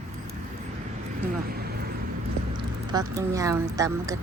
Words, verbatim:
นี่บ่พักยาวๆตำมันก็